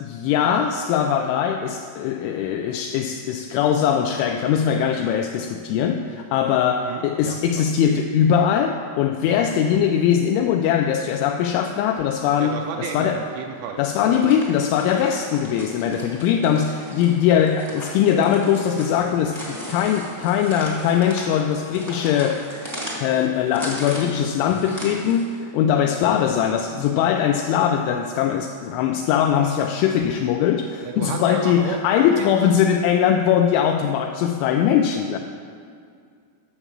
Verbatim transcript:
ja, Sklaverei ist, ist, ist, ist grausam und schrecklich, da müssen wir gar nicht über es diskutieren, aber es existierte überall und wer ist derjenige gewesen in der Moderne, der es zuerst abgeschafft hat? Und das waren, ja, das, war der, das waren die Briten, das war der Westen gewesen im Endeffekt. Die Briten haben es, die, die, es ging ja damit los, dass gesagt wurde, es kein, kein, kein Mensch sollte das britische, äh, soll britisches Land betreten und dabei Sklave sein. Das, sobald ein Sklave, das kam, es, haben, Sklaven haben sich auf Schiffe geschmuggelt und sobald die eingetroffen sind in England, wurden die automatisch zu freien Menschen.